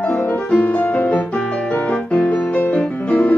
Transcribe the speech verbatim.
(no speech)